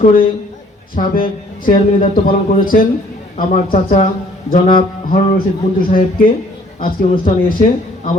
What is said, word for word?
করে সাবেক চেয়ারম্যানের দায়িত্ব পালন করেছেন আমার চাচা জনাব হারুন রশিদ মঞ্জু সাহেবকে আজকে অনুষ্ঠানে এসে